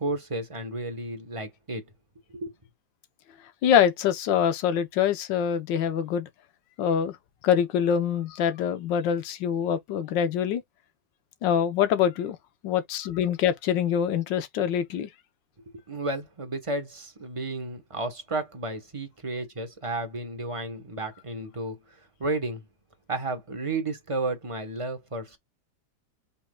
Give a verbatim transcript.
courses and really liked it. Yeah, it's a so- solid choice. Uh, they have a good uh, curriculum that uh, builds you up uh, gradually. Uh, what about you? What's been capturing your interest uh, lately? Well, besides being awestruck by sea creatures, I have been diving back into reading. I have rediscovered my love for